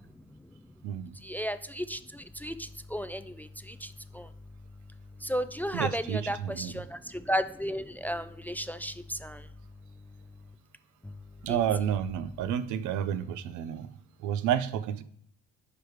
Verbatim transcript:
Mm. To, yeah, to each to, to each its own anyway, to each its own. So do you have Yes, to any each other his own. question as regarding um, relationships and Uh, dating? no, no. I don't think I have any questions anymore. It was nice talking to you.